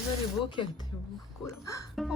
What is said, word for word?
이날이 뭐 이렇게 대부고